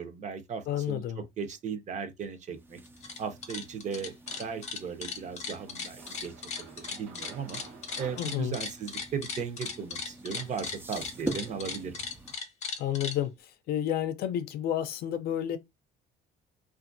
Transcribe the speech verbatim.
Belki hafta sonu Anladım. çok geç değil de erkene çekmek, hafta içi de belki, böyle, biraz daha mı belki geç yatabilirim bilmiyorum ama, eee, Hı bu hı. düzensizlikte bir denge kurmak istiyorum. Varsa tavsiyelerini alabilirim. Anladım. Eee, yani, tabii ki bu aslında, böyle